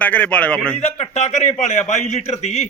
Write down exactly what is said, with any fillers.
ਕੱਟਾ ਘਰੇ ਪਾਲਿਆ ਆਪਣੇ ਦਾ ਕੱਟਾ ਘਰੇ ਪਾਲਿਆ ਬਾਈ ਲੀਟਰ ਦੀ